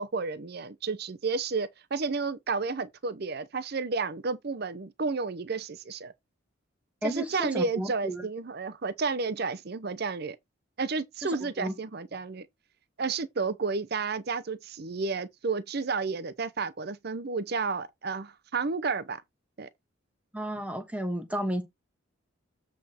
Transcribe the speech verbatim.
伙人面，就直接是，而且那个岗位很特别，它是两个部门共用一个实习生，它是战略转型和和战略转型和战略，呃，就数字转型和战略，呃，是德国一家家族企业做制造业的，在法国的分部叫呃 Hunger 吧，对。啊 ，OK， 我们倒没